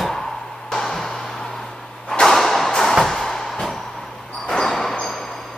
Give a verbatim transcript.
(no speech)